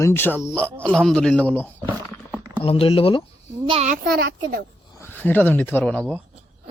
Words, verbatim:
ইনশাআল্লাহ। আলহামদুলিল্লাহ বলো, আলহামদুলিল্লাহ বলো। এটা তুমি নিতে পারবো না বাবা।